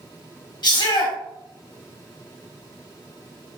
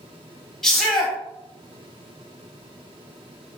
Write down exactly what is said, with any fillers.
Shit!